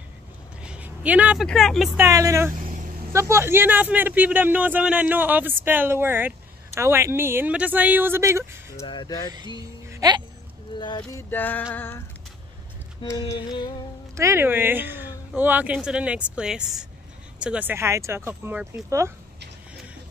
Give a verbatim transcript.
You know, if I crap my style, you know. Suppose, you know, if I make the people them know so when I know how to spell the word and what it mean, but just I use a big. La da dee, eh. La dee da. Anyway, we'll walk into the next place to go say hi to a couple more people.